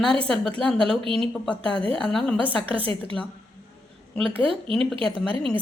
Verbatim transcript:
நன்னாரி சர்பத்தில் அந்தளவுக்கு இனிப்பு பத்தாது, அதனால் நம்ம சர்க்கரை சேர்த்துக்கலாம். உங்களுக்கு இனிப்புக்கு ஏற்ற மாதிரி நீங்கள்